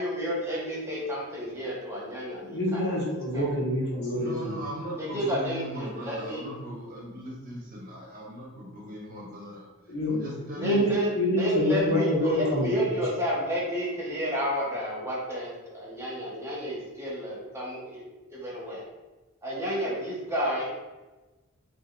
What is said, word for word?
build everything something here to Anyanya. You This guy can't. is provoking me for no No, no, reason. I'm not They give a provoking him, my let brother. I'm me. not prov- uh, listen, listen. I, I'm not provoking you, my brother. I'm You, just telling Then, you then, you need to then let let me let, let welcome. mute yourself. Let me clear out uh, what the Anyanya. Anyanya is still uh, some e- everywhere. Anyanya, this guy